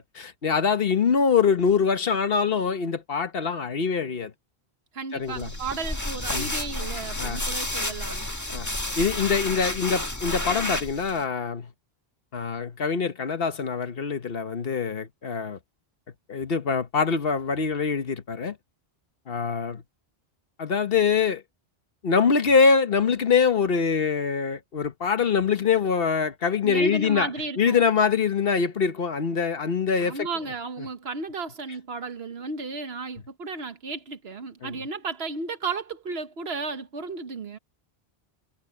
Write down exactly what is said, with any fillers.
அதாவது இன்னும் ஒரு நூறு வருஷம் ஆனாலும் இந்த பாட்டெல்லாம் அழிவே அழியாது. கண்டிப்பா. சரிங்களா? அந்த பாடலுக்கு ஒரு ஆமா. அழிவே இல்ல அ. அப்படின்னு கூட சொல்லலாம். அ. இது இந்த இந்த இந்த இந்த படம் பார்த்தீங்கன்னா, அ கவிஞர் கண்ணதாசன் அவர்கள் இதுல வந்து அ இது ப பாடல் வ வரிகளை எழுதியிருப்பாரு. ஆ அதாவது நம்மளுக்கே நம்மளுக்குன்னே ஒரு ஒரு பாடல் நம்மளுக்குன்னே ஒ கவிஞர் எழுதுன எழுதினா மாதிரி இருக்கும். எழுதின மாதிரி இருந்ததுன்னா எப்படி இருக்கும்? அந்த அந்த எஃபெக்ட் ஆமாங்க. அ. அவங்க கண்ணதாசன் பாடல்கள் வந்து நான் இப்ப கூட நான் கேட்டுருக்கேன். அது ம். என்ன பார்த்தா இந்த காலத்துக்குள்ள கூட அது பொருந்துதுங்க.